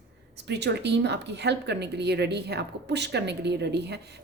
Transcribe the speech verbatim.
Spiritual team आपकी help करने के लिए रेडी है, आपको पुश करने के लिए रेडी है।